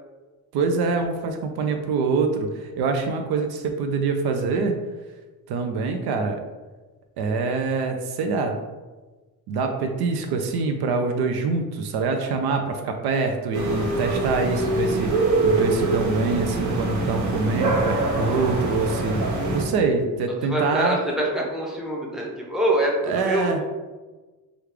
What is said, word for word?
Pois é, um faz companhia pro outro. Eu acho que uma coisa que você poderia fazer também, cara, é, sei lá, dar petisco assim para os dois juntos, tá ligado? Chamar para ficar perto e testar isso, ver se os dois se dão bem assim quando estão comendo perto do outro, ou se, não sei, te- Tu vai ficar, você tentar. vai ficar com ciúme, né? Tipo, oh, é, é meu. É,